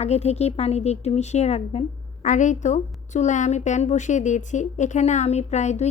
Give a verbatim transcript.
আগে থেকেই পানি দিয়ে একটু মিশিয়ে রাখবেন। আর এই তো চুলায় আমি প্যান বসিয়ে দিয়েছি। এখানে আমি প্রায় দুই